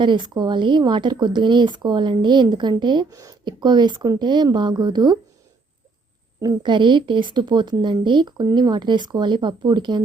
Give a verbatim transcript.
Water వేసుకోవాలి. Water కొద్దిగానే వేసుకోవాలండి, ఎందుకంటే ఎక్కువ వేసుకుంటే బాగోదు, కర్రీ టేస్ట్ పోతుందండి. కొన్ని వాటర్ వేసుకోవాలి పప్పు ఉడికే